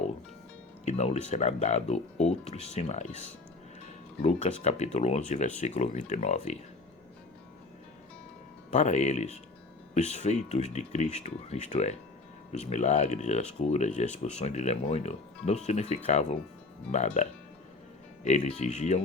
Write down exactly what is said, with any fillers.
e não lhe será dado outros sinais. Lucas capítulo onze, versículo vinte e nove. Para eles, os feitos de Cristo, isto é, os milagres, as curas e as expulsões de demônio, não significavam nada. Eles exigiam